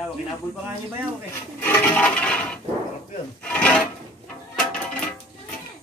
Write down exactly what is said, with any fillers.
Kinabol pa nga niya bayaw eh. Sarap yun.